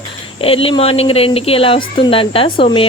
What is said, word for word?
Early morning రెండుకి ఇలా వస్తుందంట. సో మే